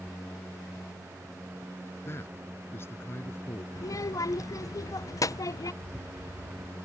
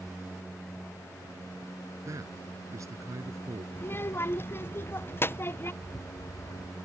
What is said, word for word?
That is the kind of thought. No one, because people don't let